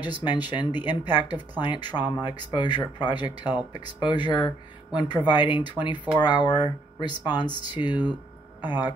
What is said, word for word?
just mentioned, the impact of client trauma exposure at Project Help. Exposure when providing twenty-four hour response to uh,